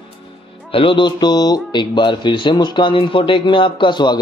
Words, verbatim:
Hello दोस्तों, एक बार फिर से मुस्कान इन्फोटेक में आपका स्वागत।